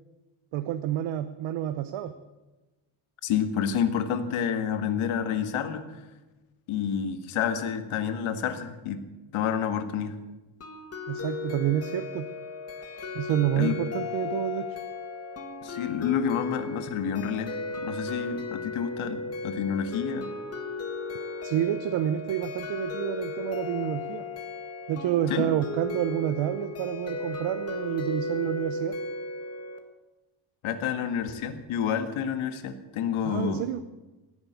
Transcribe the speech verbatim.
por cuántas manos, manos ha pasado. Sí, por eso es importante aprender a revisarlo y quizás a veces está bien lanzarse y tomar una oportunidad. Exacto, también es cierto. Eso es lo más El- importante de todo, de hecho. sí, lo que más me, me ha servido en realidad. No sé si a ti te gusta la tecnología. Sí, de hecho también estoy bastante metido en el tema de la tecnología. De hecho, Sí, estaba buscando alguna tablet para poder comprarme y utilizar en la universidad. ahora estás en la universidad. Yo igual estoy en la universidad. Ah, ¿en Tengo serio?